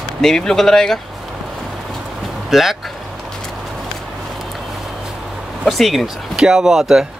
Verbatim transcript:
Navy blue colour आएगा, black और सी green सा। क्या बात है,